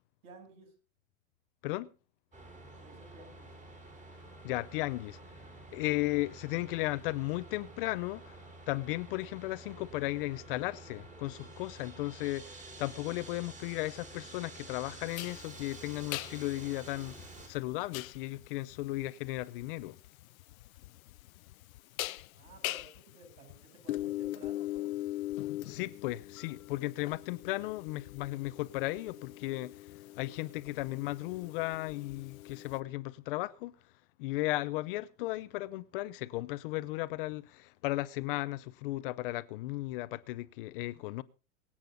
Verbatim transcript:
Tianguis. ¿Perdón? Ya, tianguis. Eh, se tienen que levantar muy temprano, también por ejemplo a las cinco para ir a instalarse con sus cosas. Entonces tampoco le podemos pedir a esas personas que trabajan en eso que tengan un estilo de vida tan saludable si ellos quieren solo ir a generar dinero. Ah, pero eso sí que también que se pone muy temprano, ¿no? Sí, pues sí, porque entre más temprano me- más- mejor para ellos, porque hay gente que también madruga y que se va, por ejemplo, a su trabajo y ve algo abierto ahí para comprar y se compra su verdura para el- para la semana, su fruta, para la comida, aparte de que es económico.